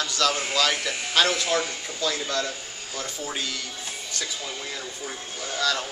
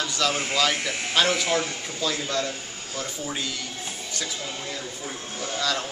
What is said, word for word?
as I would have liked. I know it's hard to complain about a what a forty-six point win or forty. I don't.